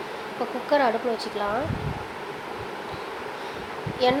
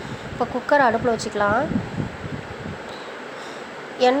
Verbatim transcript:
இப்போ குக்கர் அடுப்பில் வச்சுக்கலாம். எண்ணெய்